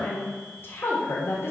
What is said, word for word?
and tell her that this